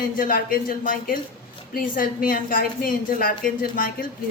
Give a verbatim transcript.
Angel Archangel Michael, please help me and guide me. Angel Archangel Michael, please